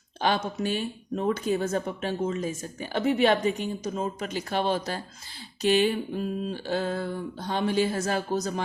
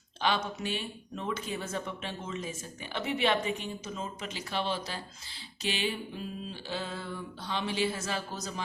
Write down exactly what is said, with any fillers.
आप अपने नोट के एवज आप अपना गोल्ड ले सकते हैं। अभी भी आप देखेंगे तो नोट पर लिखा हुआ होता है कि हाँ मिले हज़ा को ज़माना